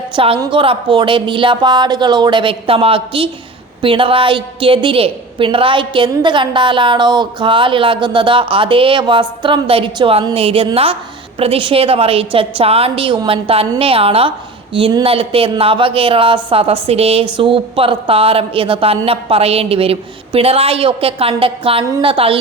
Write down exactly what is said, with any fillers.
ചങ്കുറപ്പോടെ നിലപാടുകളോടെ വ്യക്തമാക്കി പിണറായിക്കെതിരെ പിണറായിക്ക് എന്ത് കണ്ടാലാണോ കാലിളകുന്നത് അതേ വസ്ത്രം ധരിച്ചു വന്നിരുന്ന പ്രതിഷേധമറിയിച്ച ചാണ്ടി ഉമ്മൻ തന്നെയാണ് ഇന്നലത്തെ നവകേരള സദസ്സിലെ സൂപ്പർ താരം എന്ന് തന്നെ പറയേണ്ടി വരും. പിണറായിയൊക്കെ കണ്ട് കണ്ണ് തള്ളി